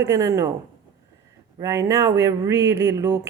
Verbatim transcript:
We're gonna know. Right now we're really looking